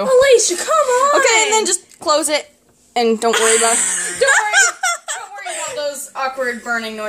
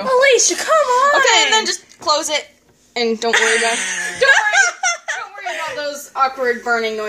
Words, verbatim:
Alicia, come on! Okay, and then just close it, and don't worry about it. Don't worry, don't worry about those awkward burning noises.